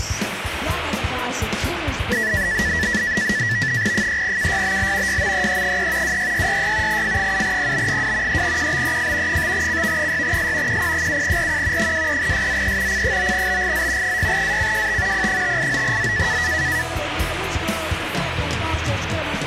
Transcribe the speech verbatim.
(no speech)